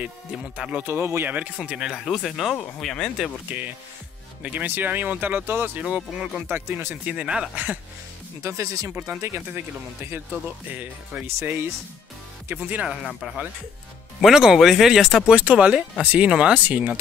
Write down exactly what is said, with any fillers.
de montarlo todo voy a ver que funcionen las luces, ¿no? Obviamente, porque ¿de qué me sirve a mí montarlo todo si luego pongo el contacto y no se enciende nada? Entonces es importante que antes de que lo montéis del todo, eh, reviséis que funcionan las lámparas, ¿vale? Bueno, como podéis ver ya está puesto, ¿vale? Así nomás, sin